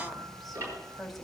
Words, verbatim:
arms. Person